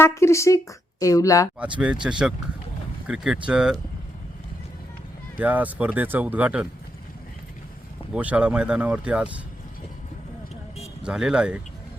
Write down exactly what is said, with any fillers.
ताकीर शेख येवला. पाचवे चषक क्रिकेटचं या स्पर्धेचं उद्घाटन गोशाळा मैदानावरती आज झालेलं आहे.